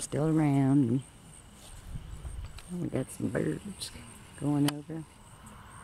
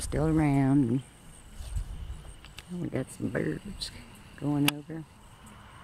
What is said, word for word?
still around. And we got some birds going over.